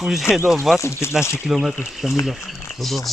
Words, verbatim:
Вже до двадцять-п'ятнадцять кілометрів Каміля додому.